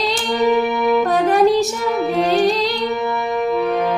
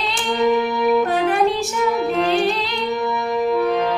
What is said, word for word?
పదని